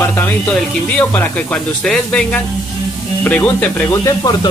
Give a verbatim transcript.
Departamento del Quindío para que cuando ustedes vengan pregunten, pregunten por todo.